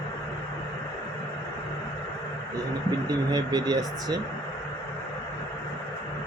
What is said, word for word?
এখানে প্রিন্টিং হয়ে বেরিয়ে আসছে।